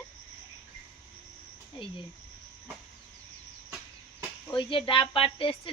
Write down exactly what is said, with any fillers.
এই যে ওই যে ডাব পাড়তে এসছে